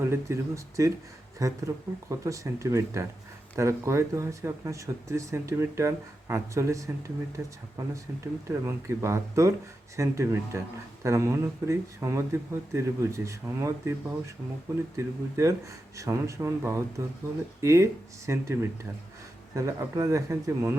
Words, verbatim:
হলে ত্রিভুজটির ক্ষেত্রফল কত সেন্টিমিটার? তারা কয়ে দেওয়া হয়েছে আপনার ছত্রিশ সেন্টিমিটার, আটচল্লিশ সেন্টিমিটার, ছাপ্পান্ন সেন্টিমিটার এবং কি বাহাত্তর সেন্টিমিটার। তারা মনে করি সমদ্বিবাহু ত্রিভুজে সমদ্বিবাহু সমকোণী ত্রিভুজের সমান সমান বাহুর দৈর্ঘ্য হলো এ সেন্টিমিটার। তাহলে আপনারা দেখেন যে মনে